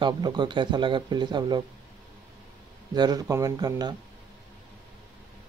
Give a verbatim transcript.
तो आप लोग को कैसा लगा प्लीज़ आप लोग ज़रूर कमेंट करना।